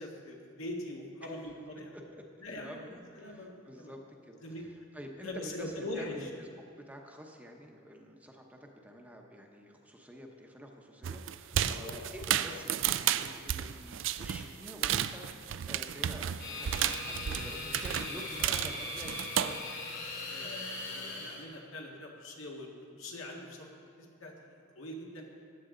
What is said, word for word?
في بيتي وحرمي بطريقة لا يا تمام، عم أنا ما بالضبط كده. طيب أنت بس بتنزّل بتعمل الفيسبوك بتاعك خاص يعني، الصفحة بتاعتك بتعملها ب يعني خصوصية بتقفلها خصوصية، وبتقفل بس ال ال بتخش فيها وأنت آآ زي ما بتعمل بلوك بقى لمّا تلاقي آآ باعملها فعلًا فيها خصوصية، والخصوصية عندي بصراحة في الفيس بتاعتي قوية جدًا.